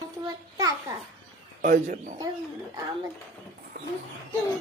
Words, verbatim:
টাকা ওই জন্য